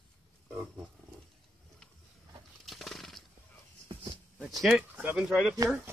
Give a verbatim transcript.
Next skate. Seven right up here.